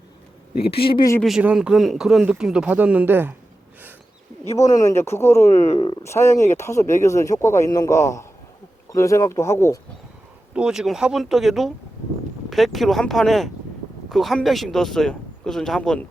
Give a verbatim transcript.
이렇게 비실비실비실한 그런 그런 느낌도 받았는데, 이번에는 이제 그거를 사양에게 타서 먹여서 효과가 있는가 그런 생각도 하고, 또 지금 화분떡에도 백 킬로그램 한 판에 그 한 병씩 넣었어요. 그래서 이제 한번